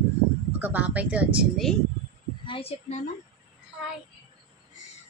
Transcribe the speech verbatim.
ఒక పాప అయితే వచ్చింది. హాయ్ చెప్పినానా? హాయ్.